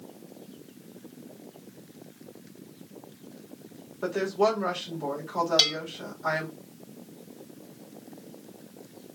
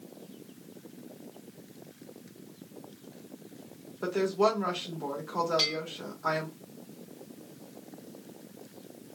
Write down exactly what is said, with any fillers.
But there's one Russian boy called Alyosha. I am